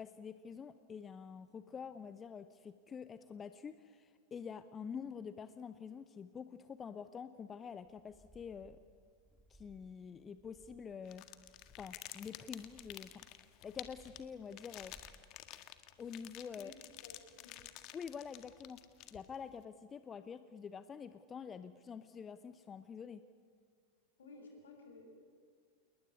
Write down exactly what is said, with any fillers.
C'est des prisons et il y a un record, on va dire, qui fait que être battu. Et il y a un nombre de personnes en prison qui est beaucoup trop important comparé à la capacité euh, qui est possible, euh, enfin, des prisons, de, enfin, la capacité, on va dire, euh, au niveau... Euh... Oui, voilà, exactement. Il n'y a pas la capacité pour accueillir plus de personnes et pourtant, il y a de plus en plus de personnes qui sont emprisonnées. Oui, je crois que